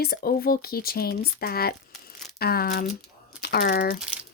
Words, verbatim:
these oval keychains that um, are